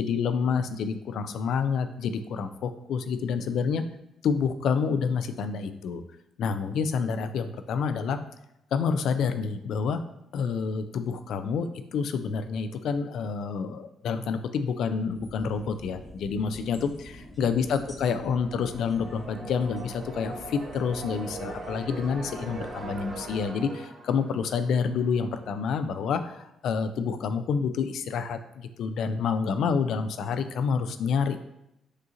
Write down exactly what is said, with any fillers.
Jadi lemas, jadi kurang semangat, jadi kurang fokus gitu dan sebenarnya tubuh kamu udah ngasih tanda itu. Nah, mungkin saran dari aku yang pertama adalah kamu harus sadar nih bahwa, eee, tubuh kamu itu sebenarnya itu kan, eee, dalam tanda kutip bukan bukan robot ya. Jadi maksudnya tuh nggak bisa tuh kayak on terus dalam dua puluh empat jam, nggak bisa tuh kayak fit terus, nggak bisa. Apalagi dengan seiring bertambahnya usia. Jadi kamu perlu sadar dulu yang pertama bahwa, eee, tubuh kamu pun butuh istirahat gitu dan mau nggak mau dalam sehari kamu harus nyari